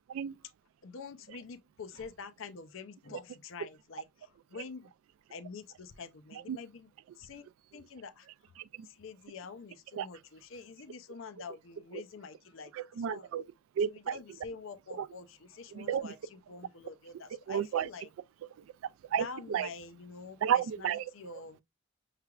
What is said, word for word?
don't really possess that kind of very tough drive. Like when I meet those kind of men, they might be saying thinking that "Ah, this lady, her own is too much. Oh, she, is it this woman that will be raising my kid like this? This one, she will just be saying work, work, work. She will say she wants to achieve one goal or the other. So I feel like that my, you know, personality or